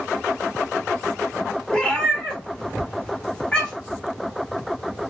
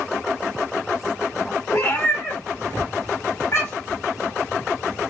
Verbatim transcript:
(no speech)